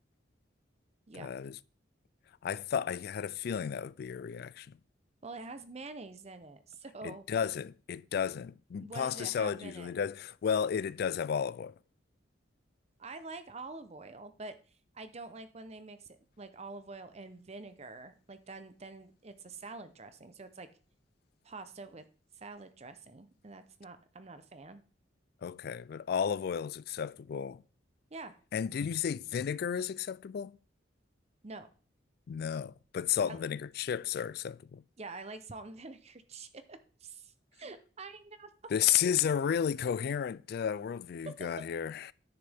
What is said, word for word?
Yeah. That is, I thought I had a feeling that would be your reaction. Well, it has mayonnaise in it, It so doesn't. It doesn't. what does Pasta it have salad in usually it? does. Well, it, it does have olive oil. I like olive oil, but I don't like when they mix it like olive oil and vinegar. Like then then it's a salad dressing. So it's like pasta with salad dressing, and that's not I'm not a fan. Okay, but olive oil is acceptable. Yeah. And did you say vinegar is acceptable? No. No, but salt and I, vinegar chips are acceptable. yeah, I like salt and vinegar chips. I know. This is a really coherent uh, worldview you've got here.